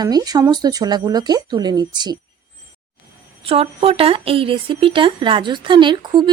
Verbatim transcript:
আমি সমস্ত ছোলাগুলোকে তুলে নিচ্ছি। চটপটা এই রেসিপিটা রাজস্থানের খুবই